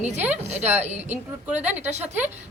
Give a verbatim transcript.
নিজে এটা ইনক্লুড করে দেন এটার সাথে